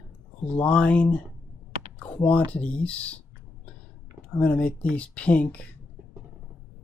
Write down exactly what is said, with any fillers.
line quantities. I'm going to make these pink.